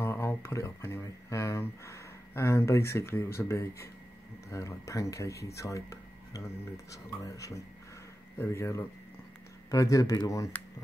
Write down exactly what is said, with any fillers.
I'll put it up anyway. Um, and basically it was a big uh, like pancakey type. Uh, let me move this out of the way actually. There we go, look. But I did a bigger one.